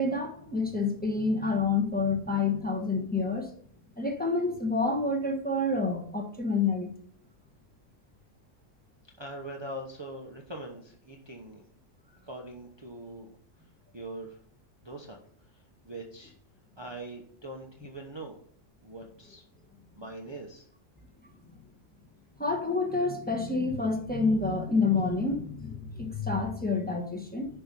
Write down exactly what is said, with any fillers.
Ayurveda, which has been around for five thousand years, recommends warm water for uh, optimal health. Ayurveda also recommends eating according to your dosa, which I don't even know what mine is. Hot water, especially first thing uh, in the morning, kickstarts your digestion.